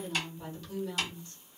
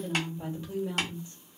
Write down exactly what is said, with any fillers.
down by the Blue Mountains.